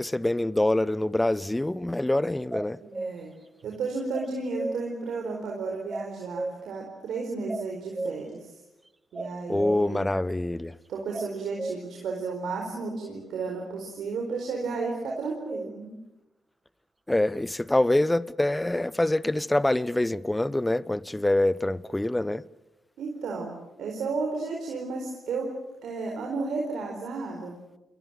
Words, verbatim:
recebendo em dólar no Brasil, melhor ainda, né? É, eu tô juntando dinheiro, tô indo pra Europa agora viajar, ficar três meses aí de férias. E Ô, aí, maravilha. tô com esse objetivo de fazer o máximo de grana possível pra chegar aí e ficar tranquilo. É, e se talvez até fazer aqueles trabalhinhos de vez em quando, né? Quando estiver tranquila, né? Então, esse é o objetivo, mas eu, é, ano retrasado,